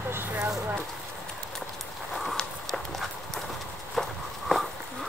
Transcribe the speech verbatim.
push your outlet.